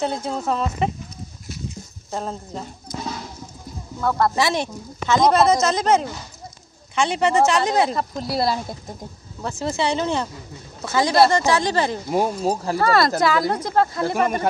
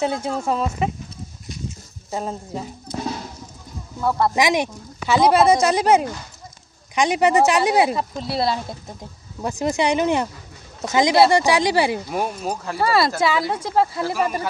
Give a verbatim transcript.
चली जीव समस्ते चलतु जा नानी खाली पाद चली पार खाली पाद चली पार फुली गला बस बस आइलुनी तो खाली पाद चली पार हां चालू खाली पाद